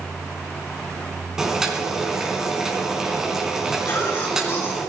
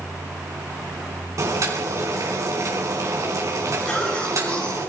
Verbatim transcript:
(no speech)